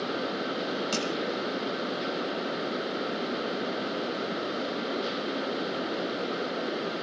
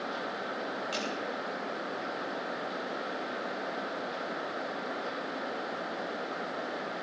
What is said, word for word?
(no speech)